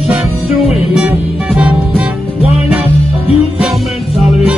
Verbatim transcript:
Why not use your mentality?